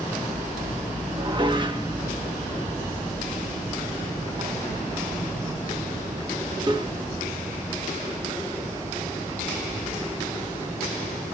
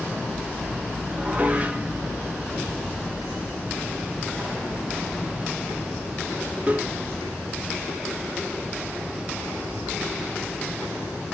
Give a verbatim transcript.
(no speech)